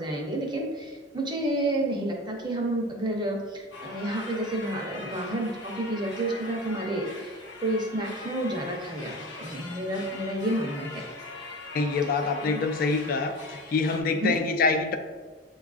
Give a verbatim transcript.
जाएँगे, लेकिन मुझे नहीं लगता कि हम अगर अ, यहाँ पे जैसे बा बाहर कॉफ़ी पी जाती है, उसके साथ हमारे कोई स्नैक है, वो ज़्यादा खाया जा सकते हैं। मेरा मेरा ये मानना है। नहीं, ये बात आपने एकदम सही कहा कि हम देखते हैं कि चाय की